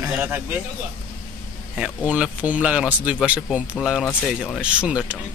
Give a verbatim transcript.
যারা থাকবে। হ্যাঁ, ওনলি ফোম লাগানো আছে, দুই পাশে ফোম ফোম লাগানো আছে। এই যে অনেক সুন্দর একটা